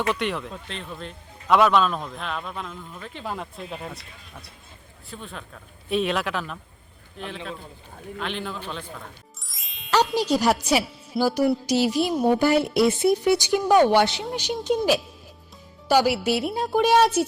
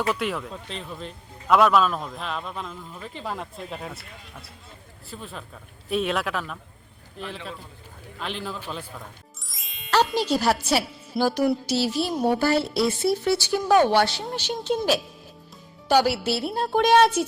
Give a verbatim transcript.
করতেই হবে করতেই হবে আবার বানানো হবে হ্যাঁ আবার বানানো হবে কি বানাচ্ছে দেখেন আচ্ছা শিবু সরকার এই এলাকাটার নাম এই এলাকাটা আলীনগর কলেজ পাড়া আপনি কি ভাবছেন নতুন টিভি মোবাইল এসি ফ্রিজ কিংবা ওয়াশিং মেশিন কিনবেন তবে দেরি না করে আজই